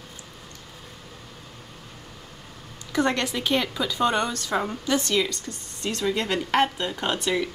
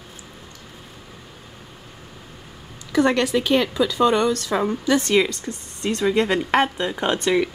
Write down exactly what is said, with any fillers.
Because I guess they can't put photos from this year's because these were given at the concert.